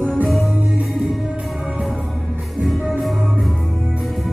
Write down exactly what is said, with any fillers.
(no speech)